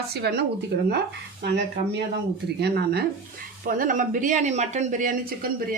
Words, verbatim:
காசி வேணால் ஊற்றிக்கிடுங்க. நாங்கள் கம்மியாக தான் ஊற்றுறீங்க நான். இப்போ வந்து நம்ம பிரியாணி, மட்டன் பிரியாணி, சிக்கன் பிரியாணி